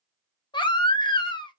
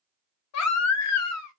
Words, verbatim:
(no speech)